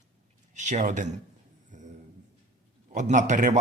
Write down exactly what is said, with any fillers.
ще один, одна перевага